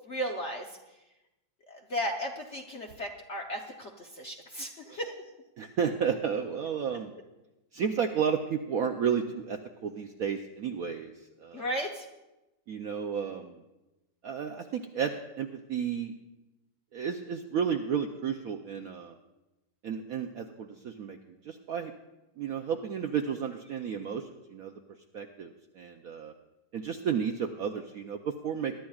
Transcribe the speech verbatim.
realize that empathy can affect our ethical decisions. Well, um, seems like a lot of people aren't really too ethical these days, anyways. Uh, Right? you know, um, uh, I think eth- empathy is is really really crucial in uh in, in ethical decision making, just by you know helping individuals understand the emotions, you know, the perspectives, and uh and just the needs of others, you know, before making